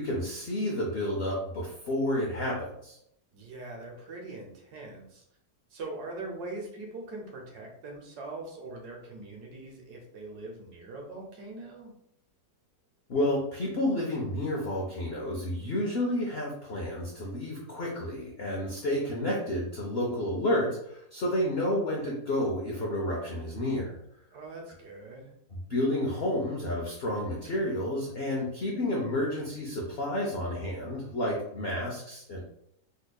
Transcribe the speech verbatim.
You can see the buildup before it happens. Yeah, they're pretty intense. So, are there ways people can protect themselves or their communities if they live near a volcano? Well, people living near volcanoes usually have plans to leave quickly and stay connected to local alerts so they know when to go if an eruption is near. Oh, that's good. Building homes out of strong materials and keeping emergency supplies on hand, like masks and